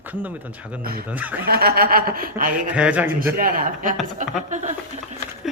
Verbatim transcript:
큰 놈이든 작은 놈이든 아, 얘가 대작인데.